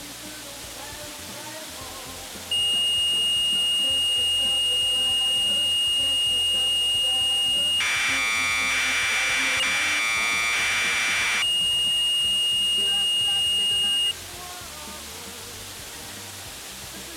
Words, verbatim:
(no speech)